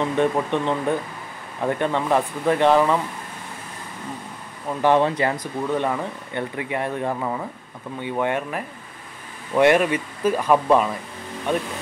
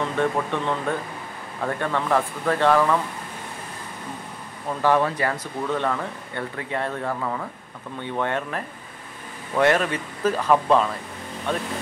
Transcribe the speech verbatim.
ഉണ്ട്, പൊട്ടുന്നുണ്ട്. അതൊക്കെ നമ്മുടെ അശ്രദ്ധ കാരണം ഉണ്ടാവാൻ ചാൻസ് കൂടുതലാണ്. ഇലക്ട്രിക് ആയത് കാരണമാണ്. അപ്പം ഈ വയറിനെ വയർ വിത്ത് ഹബ്ബാണ് അത്